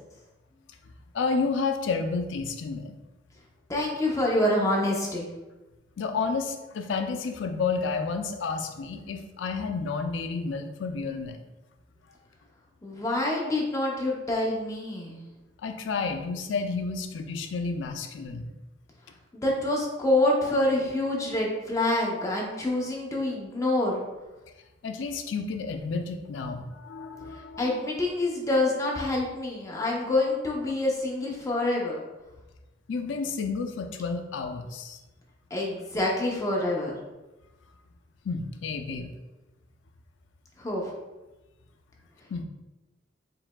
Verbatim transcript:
Uh, you have terrible taste in men. Thank you for your honesty. The honest, the fantasy football guy once asked me if I had non-dairy milk for real men. Why did not you tell me? I tried. You said he was traditionally masculine. That was code for a huge red flag I'm choosing to ignore. At least you can admit it now. Admitting this does not help me. I'm going to be a single forever. You've been single for twelve hours. Exactly forever. Hmm. Hey, babe. Oh.